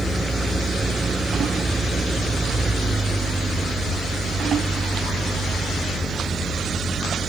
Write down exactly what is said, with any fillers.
(no speech)